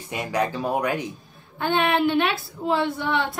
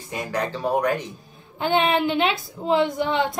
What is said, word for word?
Stand back, I'm all ready. And then the next was uh,